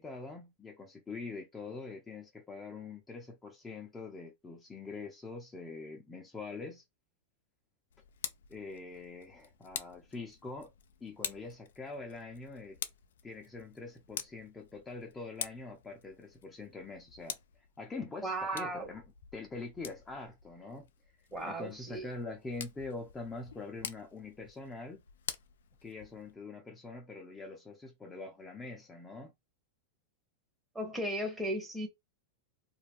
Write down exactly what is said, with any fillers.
montada, ya constituida y todo, eh, tienes que pagar un trece por ciento de tus ingresos eh, mensuales eh, al fisco, y cuando ya se acaba el año, eh, tiene que ser un trece por ciento total de todo el año, aparte del trece por ciento del mes. O sea, acá impuestos wow. te, te liquidas harto, ¿no? Wow, Entonces sí. acá la gente opta más por abrir una unipersonal, que ya solamente de una persona, pero ya los socios por debajo de la mesa, ¿no? Ok, ok, sí.